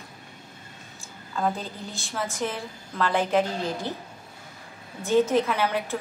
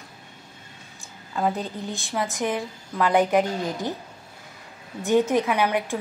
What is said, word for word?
আমাদের ইলিশ মাছের মালাইকারি রেডি। যেহেতু এখানে আমরা একটু